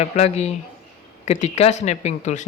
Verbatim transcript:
Type lagi. Ketika snapping tools